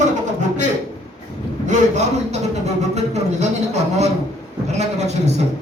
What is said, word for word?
ఒక బొట్టే బాబు ఇంత బొట్టు పెట్టుకోవడం నిజంగా నీకు అమ్మవారు కర్ణాటక రక్షణ ఇస్తారు.